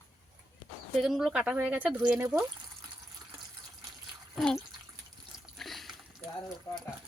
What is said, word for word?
বেগুনগুলো কাটা হয়ে গেছে, ধুয়ে নেব।